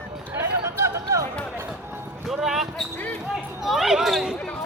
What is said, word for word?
Dura.